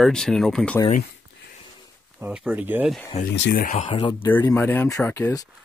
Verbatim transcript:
in an open clearing. That was pretty good. As you can see there, how, how dirty my damn truck is.